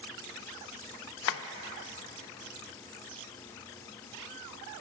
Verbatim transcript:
(no speech)